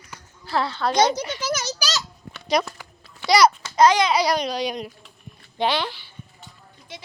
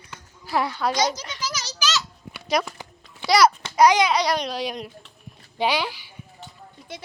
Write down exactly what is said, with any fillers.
Jom kita tengok itik. Jom. Tengok. Ayam, ayam dulu, ayam dulu. Dah.